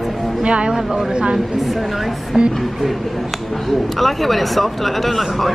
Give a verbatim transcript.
Yeah, I have it all the time. It's so nice. Mm. I like it when it's soft. Like, I don't like hard